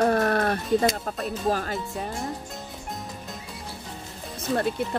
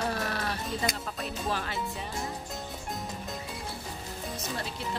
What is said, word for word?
uh, kita nggak apa-apa, ini buang aja. Terus mari kita